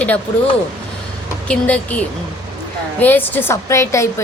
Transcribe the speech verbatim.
వేసేటప్పుడు కిందకి waste separate అయిపోయి